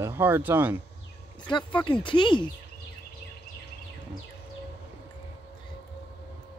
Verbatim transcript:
A hard time. It's got fucking teeth.